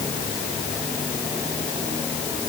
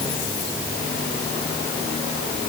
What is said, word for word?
(no speech)